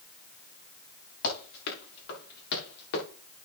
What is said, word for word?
(no speech)